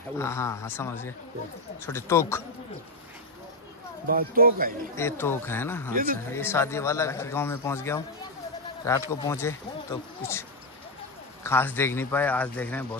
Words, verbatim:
हाँ हाँ हाँ समझ गए, छोटे तोक तोक है ये, तोक है ना। हाँ अच्छा, ये शादी वाला गांव में पहुंच गया हूँ। रात को पहुंचे तो कुछ खास देख नहीं पाए, आज देख रहे हैं बहुत